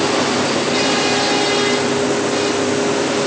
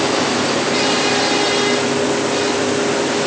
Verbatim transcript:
(no speech)